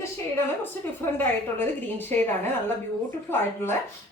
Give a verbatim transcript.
ഷെയ്ഡാണ് കുറച്ച് ഡിഫറെൻ്റ് ആയിട്ടുള്ളൊരു ഗ്രീൻ ഷെയ്ഡാണ്. നല്ല ബ്യൂട്ടിഫുൾ ആയിട്ടുള്ള